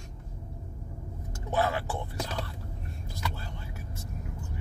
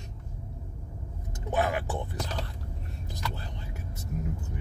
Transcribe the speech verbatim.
Wow, that coffee's hot. That's why I like it. It's nuclear.